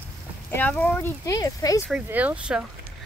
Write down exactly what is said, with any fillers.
And I've already did a face reveal, so